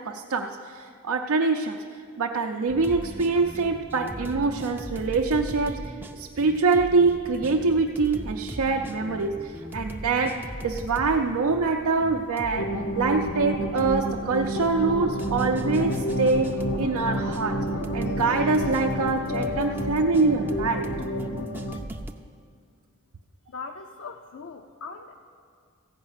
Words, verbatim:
customs or traditions, but a living experience shaped by emotions, relationships, spirituality, creativity, and shared memories. And that is why, no matter where life takes us, the cultural roots always stay in our hearts and guide us like a gentle family of light. That is so true. And